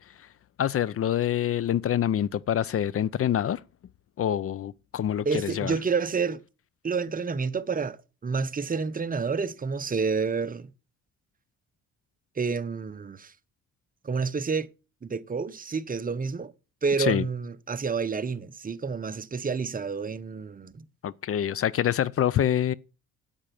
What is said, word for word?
hacer lo del entrenamiento para ser entrenador? ¿O cómo lo quieres Este, yo llevar? quiero hacer lo de entrenamiento para, más que ser entrenador, es como ser, em, como una especie de, de coach, sí, que es lo mismo, pero Sí, mm, hacia bailarines, sí, como más especializado en, ok, o sea, quieres ser profe